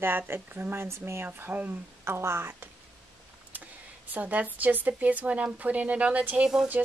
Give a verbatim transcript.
that it reminds me of home a lot. So that's just the piece when I'm putting it on the table, just